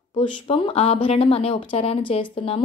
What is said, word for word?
పుష్పం ఆభరణం అనే ఉపచారాన్ని చేస్తున్నాము.